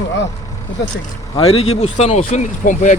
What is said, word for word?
Al, bu da çek. Hayri gibi ustan olsun, pompaya